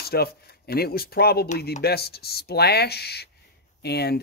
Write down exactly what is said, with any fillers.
stuff, and it was probably the best splash and